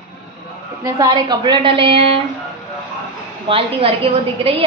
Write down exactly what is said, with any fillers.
इतने सारे कपड़े डले हैं, बाल्टी भर के वो दिख रही है।